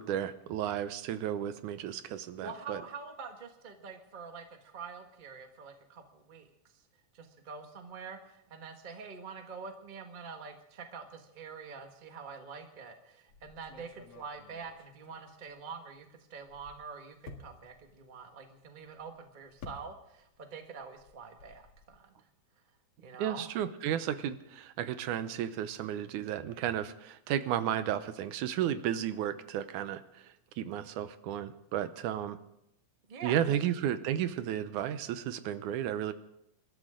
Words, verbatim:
their lives to go with me just 'cause of Well, that, how but how about just to like, for, like, a trial period for, like, a couple weeks, just to go somewhere and then say, "Hey, you wanna go with me? I'm gonna, like, check out this area and see how I like it." And then they could fly back, and if you wanna stay longer, you could stay longer, or you can come back if you want. Like, you can leave it open for yourself, but they could always fly back then, you Yeah, it's know? true. I guess I could I could try and see if there's somebody to do that and kind of take my mind off of things. Just really busy work to kinda keep myself going. But, um, Yeah, yeah, thank you just for thank you for the advice. This has been great. I really